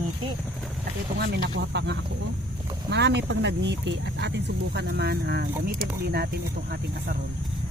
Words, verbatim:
Ngiti. At ito nga, may nakuha pa nga ako. Oh. Marami pang nagngiti at ating subukan naman ha, gamitin ulit natin itong ating asarol.